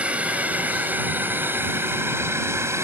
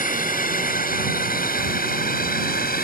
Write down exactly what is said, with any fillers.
(no speech)